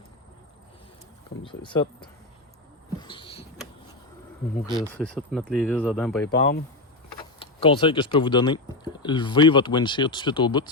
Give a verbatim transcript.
Comme ça, ici. On va ouvrir ça ici, mettre les vis dedans pour les prendre. Conseil que je peux vous donner, levez votre windshield tout de suite au bout.